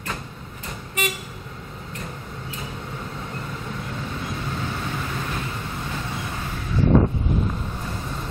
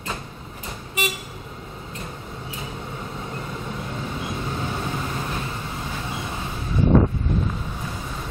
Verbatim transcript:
(no speech)